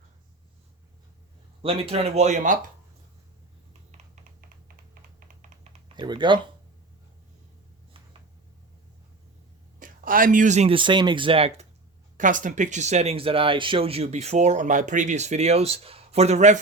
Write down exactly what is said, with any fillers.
Let me turn the volume up. Here we go. I'm using the same exact custom picture settings that I showed you before on my previous videos. For the reference